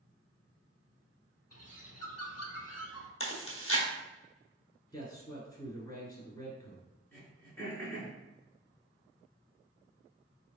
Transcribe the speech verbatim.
Death swept through the ranks of the Redcoat.